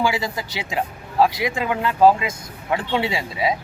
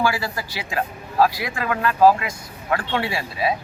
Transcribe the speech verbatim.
ಮಾಡಿದಂಥ ಕ್ಷೇತ್ರ, ಆ ಕ್ಷೇತ್ರವನ್ನು ಕಾಂಗ್ರೆಸ್ ಪಡ್ಕೊಂಡಿದೆ ಅಂದರೆ